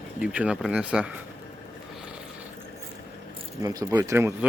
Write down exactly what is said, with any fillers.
дівчина принесе. Нам з собою три мотузочки.